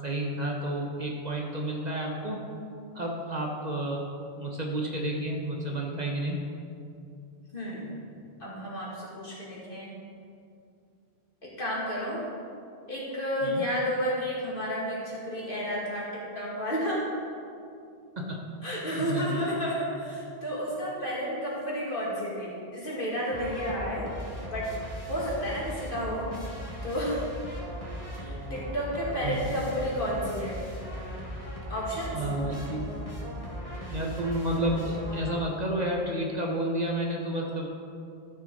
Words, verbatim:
सही था, तो एक पॉइंट तो मिलता है आपको। अब आप अ, मुझसे पूछ के देखिए, मुझसे बनता है कि नहीं। अब हम आपसे पूछ के देखें। एक काम करो, एक अ, हम्म। याद होगा कि एक हमारा भी एक छपरी एरा था टिकटॉक वाला। तो उसका पेरेंट कंपनी कौन सी थी? जैसे मेरा तो नहीं रहा है, बट हो सकता है ना किसी का हो। तो टिकटॉक के पेरेंट कंपनी कौन सी है? ऑप्शंस। अ, यार तुम मतलब ऐसा मत करो यार, ट्वीट का बोल दिया मैंने तो मतलब